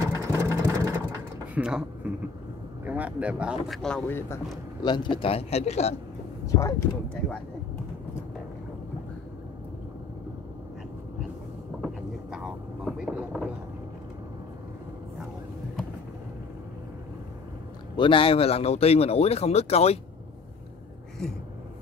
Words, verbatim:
nó cái mắt đẹp áo tắt lâu vậy ta, lên cho chạy hay rất là xoáy thường chạy hoài đấy. Hành, hành, hành như cò mà không biết lên chưa. Bữa nay phải lần đầu tiên mình ủi nó không đứt coi.